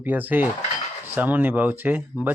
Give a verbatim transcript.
રૂપિયા છે સામાન્ય ભાવ છે।